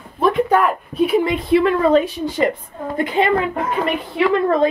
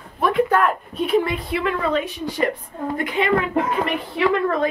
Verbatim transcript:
Look at that! He can make human relationships. The Cameron can make human relationships.